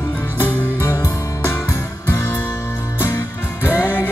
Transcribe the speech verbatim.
(no speech)